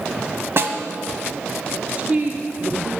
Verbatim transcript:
She